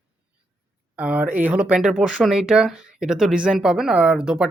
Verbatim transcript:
আর এই হলো প্যান্টের পোরশন এইটা। এটা তো ডিজাইন পাবেন আর দোপাট্টা